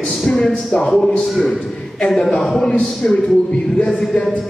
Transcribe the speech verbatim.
experience the Holy Spirit, and that the Holy Spirit will be resident